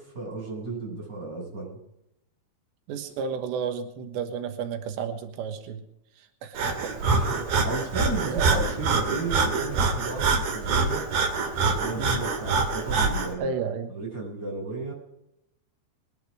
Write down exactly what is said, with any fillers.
في أرجنتين ضد ف- أسبانيا. لسه اقول لك والله الارجنتين ضد اسبانيا في فاينل كاس عالم ستة وعشرين. أنا مش فاهم ستة وعشرين إيه إيه اللي حصل في البطولة ما بين منتخبات ال- ايوه ايوه. أمريكا الجنوبية